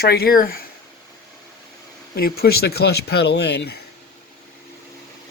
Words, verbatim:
right here, when you push the clutch pedal in,